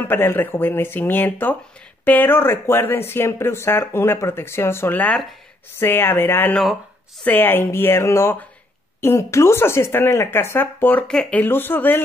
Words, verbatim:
para el rejuvenecimiento, pero recuerden siempre usar una protección solar, sea verano, sea invierno, incluso si están en la casa, porque el uso de